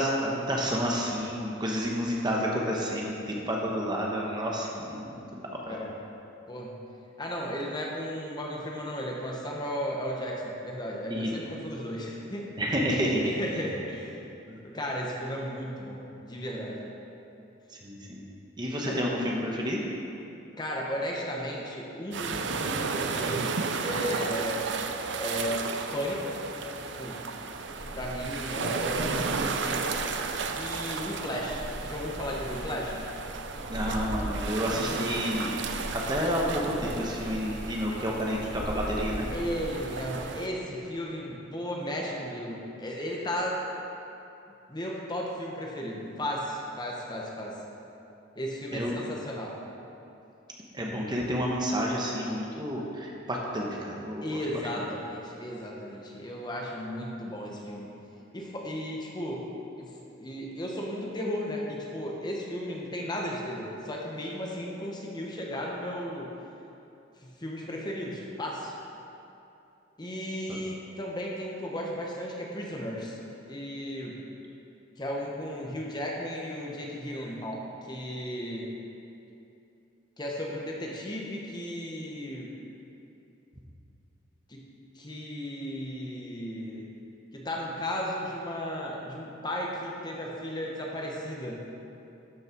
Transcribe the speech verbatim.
adaptação, assim, coisas inusitadas acontecendo, tem pra todo lado. Nossa, muito da hora. É, porra. Ah, não, ele não é com o Morgan Freeman, não, ele é com a Samuel L. Jackson, verdade. É que eu sempre E. confundo os dois. Cara, esse filme é muito bom, de verdade. Sim, sim. E você tem algum filme preferido? Cara, honestamente, um dos filmes preferidos é, é Pânico, tipo, pra mim, e o Flash. Já ouviu falar de o Flash? Não, eu assisti até há pouco tempo esse filme de novo, que é o cara que toca a bateria, né? E, não, esse filme, pô, mexe comigo. Ele tá meu top filme preferido. Fácil, fácil, fácil, fácil. Esse filme é Eu, sensacional. é bom que ele tem uma mensagem assim muito impactante, cara. Eu gosto bastante. Exatamente, exatamente. Eu acho muito bom esse filme. E, fo- e, tipo, e, f- e eu sou muito do terror, né? E, tipo, esse filme não tem nada de terror. Só que mesmo assim conseguiu chegar no meu filmes preferidos. Fácil. E também tem um que eu gosto bastante que é Prisoners. E que é um com o Hugh Jackman e o Jake Gyllenhaal. Que, que é sobre um detetive que que, que, que tá no caso de uma, de um pai que teve a filha desaparecida.